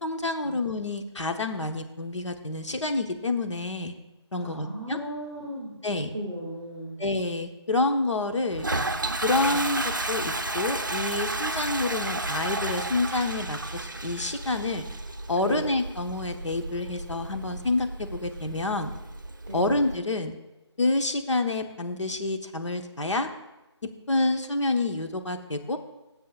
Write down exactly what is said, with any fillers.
성장 호르몬이 가장 많이 분비가 되는 시간이기 때문에 그런 거거든요. 아 네. 그렇군요. 네. 그런 거를 그런 것도 있고 이 성장 호르몬 아이들의 성장에 맞춰서 이 시간을 어른의 경우에 대입을 해서 한번 생각해 보게 되면 네. 어른들은 그 시간에 반드시 잠을 자야 깊은 수면이 유도가 되고